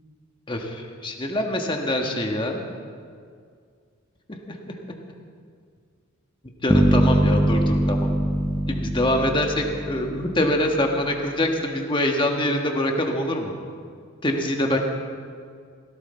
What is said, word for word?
Öf! Sinirlenme sen de her şeye ya. Canım tamam ya, dur dur tamam. Şimdi biz devam edersek e, muhtemelen sen bana kızacaksın. Biz bu heyecanlı yerinde bırakalım, olur mu? Temizliği de ben